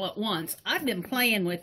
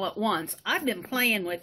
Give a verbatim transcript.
at once. I've been playing with